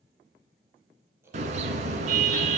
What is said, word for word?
(no speech)